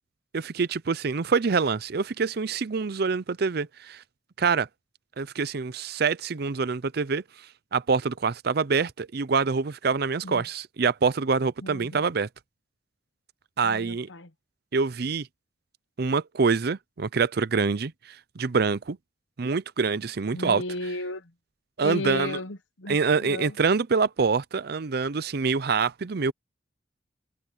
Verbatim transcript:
Eu fiquei tipo assim, não foi de relance. Eu fiquei assim uns segundos olhando pra T V. Cara, eu fiquei assim uns sete segundos olhando pra T V. A porta do quarto tava aberta e o guarda-roupa ficava nas minhas Hum, costas. E a porta do guarda-roupa também tava hum. aberta. Ai, meu Aí pai. eu vi uma coisa, uma criatura grande, de branco, muito grande, assim, muito alto, Meu andando, Deus do en- en- céu. entrando pela porta, andando assim, meio rápido, meio